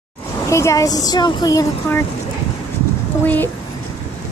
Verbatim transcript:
Hey guys, it's your Uncle Unicorn. We